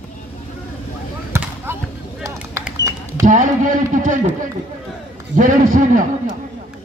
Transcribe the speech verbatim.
ಜಾಲಿಗೇರಿ ಕಿಚಂಡು ಎರಡು ಶೂನ್ಯ.